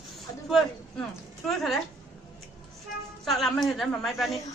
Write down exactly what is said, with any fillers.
ช่วยอืมช่วยเขาเลยสักลำมันเห็นแล้วแบบไม่ปลานี้